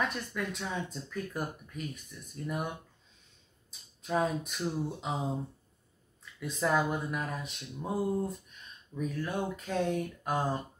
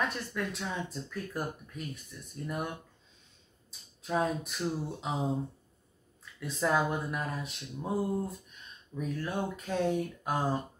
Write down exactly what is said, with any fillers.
I just been trying to pick up the pieces, you know, trying to um, decide whether or not I should move, relocate. Um,